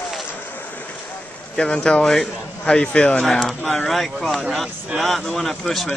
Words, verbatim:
Kevin, tell me how you feeling now. My right quad, not not the one I push with.